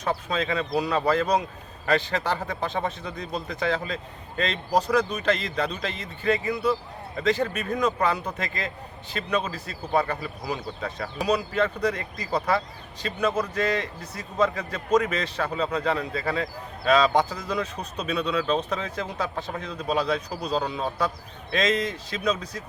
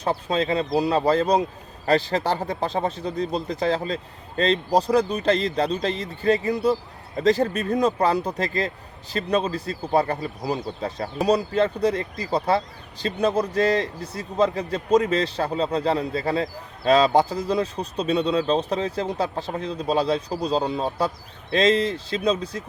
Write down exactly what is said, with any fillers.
সবসময় এখানে বন্যা বয় এবং সে তার হাতে পাশাপাশি যদি বলতে চাই আসলে এই বছরের দুইটা ঈদ দুইটা ঈদ ঘিরে কিন্তু দেশের বিভিন্ন প্রান্ত থেকে শিবনগর ডিসি ইকো পার্ক আসলে ভ্রমণ করতে আসে। ভ্রমণ প্রিয়ার্থীদের একটি কথা, শিবনগর যে ডিসি ইকো পার্কের যে পরিবেশ আসলে আপনারা জানেন যে এখানে বাচ্চাদের জন্য সুস্থ বিনোদনের ব্যবস্থা রয়েছে এবং তার পাশাপাশি যদি বলা যায় সবুজ অরণ্য, অর্থাৎ এই শিবনগর ডিসি